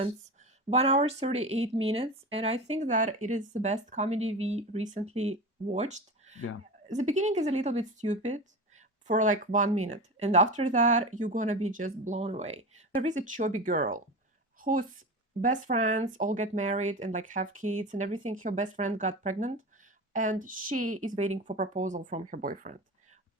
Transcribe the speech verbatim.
It's one hour thirty-eight minutes, and I think that it is the best comedy we recently watched. Yeah. The beginning is a little bit stupid for like one minute, and after that you're gonna be just blown away. There is a chubby girl whose best friends all get married and like have kids and everything. Her best friend got pregnant, and she is waiting for proposal from her boyfriend.